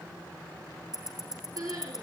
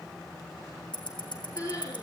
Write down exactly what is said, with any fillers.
(no speech)